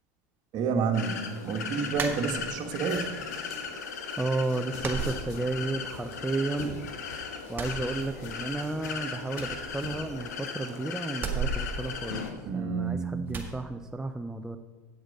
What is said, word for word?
ايه يا معلم، ما قلتليش بقى انت لسه بتشرب سجاير؟ اه لسه بشرب سجاير حرفيا. وعايز اقول لك ان انا بحاول ابطلها من فتره كبيره ومش عارف ابطلها خالص. انا عايز حد ينصحني الصراحه في الموضوع ده.